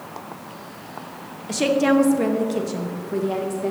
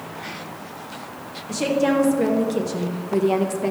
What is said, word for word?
A shakedown was spread in the kitchen where the unexpected